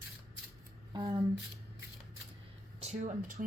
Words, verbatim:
Um, two in between